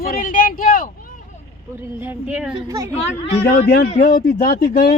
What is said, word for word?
पुरील ध्यान ठेव पुरील ध्यान ठेव ती जाऊ ध्यान ठेव ती जाती गय